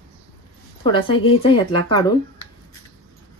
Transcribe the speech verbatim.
थोडासा घ्यायचा ह्यातला काढून